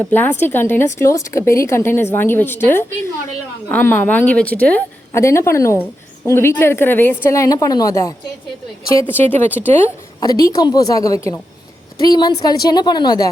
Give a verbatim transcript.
plastic containers closed பெரிய containers வாங்கி வச்சுட்டு ஆமாம் வாங்கி வச்சுட்டு அதை என்ன பண்ணணும் உங்கள் வீட்டில் இருக்கிற வேஸ்ட்டெல்லாம் என்ன பண்ணணும் அதை சேர்த்து சேர்த்து வச்சுட்டு அதை டீகம்போஸ் ஆக வைக்கணும் த்ரீ மந்த்ஸ் கழிச்சு என்ன பண்ணணும் அதை